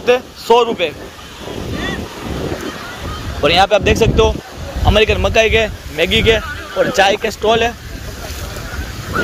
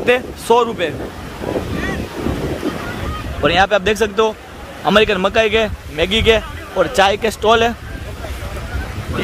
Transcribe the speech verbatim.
सौ रुपये। और यहाँ पे आप देख सकते हो अमेरिकन मकाई के, मैगी के और चाय के स्टॉल है।